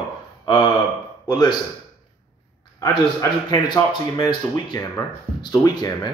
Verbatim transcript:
Uh, well, listen, I just I just came to talk to you, man. It's the weekend, bro. It's the weekend, man.